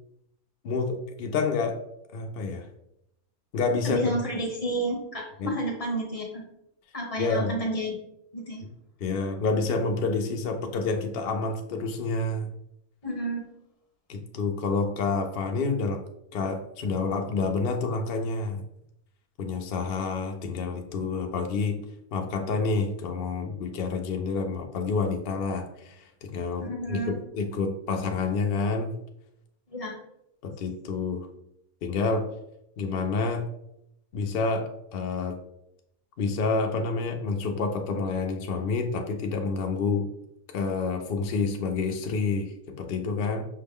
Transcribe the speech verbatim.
Mul kita nggak, apa ya, nggak bisa Nggak bisa nebak. memprediksi Kak, masa depan gitu ya, Kak, apa yang akan Ya, terjadi gitu ya. ya nggak bisa memprediksi saat pekerjaan kita aman seterusnya. Mhm. Gitu. Kalau Kak Fani udah Kak, sudah udah benar tuh langkahnya. Punya usaha, tinggal itu apalagi maaf kata nih kalau mau bicara gender apalagi wanita lah tinggal ikut Mhm. ikut pasangannya kan Iya. seperti itu tinggal gimana bisa eh, bisa apa namanya mensupport atau melayani suami tapi tidak mengganggu ke fungsi sebagai istri seperti itu kan.